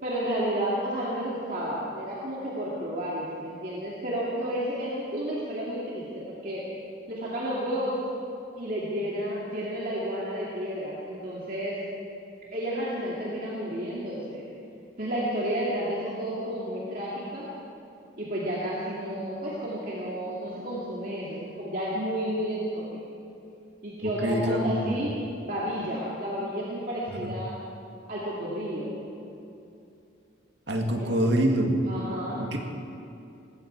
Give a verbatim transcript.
pero en realidad no es algo que buscaba, era como que por probar, ¿sí me entiendes? Pero lo es, es una historia muy triste porque le sacan los huevos y le llena, llenan la iguana de piedras. Entonces, ella al final termina muriéndose. Entonces, la historia detrás de eso todo es como muy trágica y pues ya casi no, pues como que no, no se consume eso, ya es muy, muy exótico. ¿Y qué Ok, otra cosa claro. así? Babilla. La babilla es muy parecida al cocodrilo. Al cocodrilo. Ajá. ¿Qué?